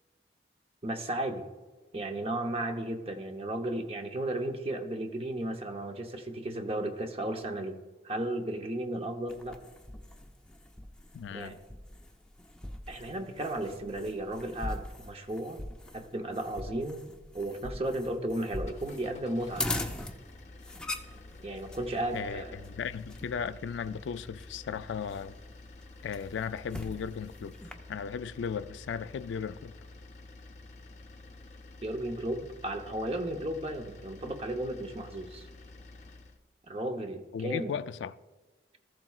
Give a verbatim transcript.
بس عادي، يعني نوعا ما عادي جدا. يعني راجل، يعني في مدربين كتير، بليجريني مثلا مع مانشستر سيتي كسب دوري الكاس في اول سنه ليه، هل بليجريني من الافضل؟ لا. مم. يعني احنا هنا بنتكلم عن الاستمراريه. الراجل قعد مشروع، قدم اداء عظيم، وفي نفس الوقت انت قلت جمله حلوه، يكون بيقدم متعه، يعني ما تكونش قاعد. آه لا، انت كده اكنك بتوصف الصراحة. آه اللي انا بحبه يورجن كلوب. انا ما بحبش الليفر، بس انا بحب يورجن كلوب. يورجن كلوب، على- هو يورجن كلوب بقى ينطبق عليه جمله مش محظوظ. الراجل هو جه في كان وقت صعب.